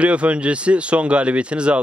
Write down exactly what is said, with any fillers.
Playoff öncesi son galibiyetinizi aldınız.